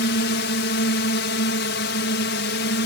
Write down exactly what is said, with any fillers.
(no speech)